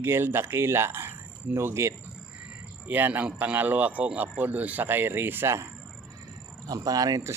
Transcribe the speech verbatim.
Miguel Dakila Nugit. Yan ang pangalawa kong apo doon sa kay Risa. Ang pangalan nito